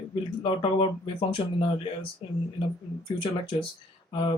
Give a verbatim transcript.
We'll talk about wave function in, our, in, in, a, in future lectures. Uh,